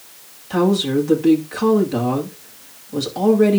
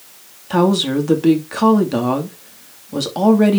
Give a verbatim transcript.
Towser, the big collie dog, was already